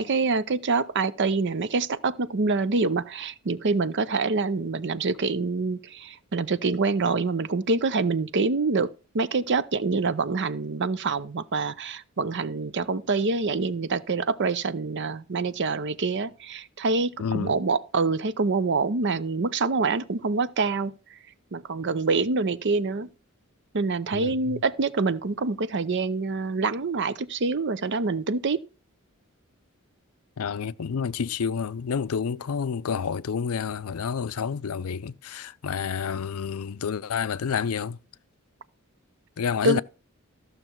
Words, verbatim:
cái, a, cái job i tê nè, mấy cái startup nó cũng lên. Ví dụ mà nhiều khi mình có thể là mình làm sự kiện mình làm sự kiện quen rồi, nhưng mà mình cũng kiếm có thể mình kiếm được mấy cái job dạng như là vận hành văn phòng hoặc là vận hành cho công ty á, dạng như người ta kêu là operation ờ, manager rồi này kia á. Thấy cũng Ừm. ổn ổn, ừ, thấy cũng ổn ổn mà mức sống ở ngoài đó nó cũng không quá cao, mà còn gần biển đồ này kia nữa. Nên là thấy Ừm. ít nhất là mình cũng có một cái thời gian ờ, lắng lại chút xíu rồi sau đó mình tính tiếp. Ờ, nghe cũng chill chill ha. Nếu mà tôi cũng có cơ hội tôi cũng ra hồi đó tôi sống làm việc mà ừm, tương lai mà tính làm gì không, ra ngoài tính làm Tương